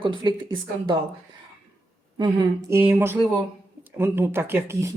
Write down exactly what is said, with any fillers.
конфлікт і скандал. Угу. І, можливо, ну, так як їхні